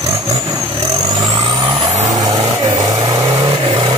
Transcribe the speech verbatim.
(no speech)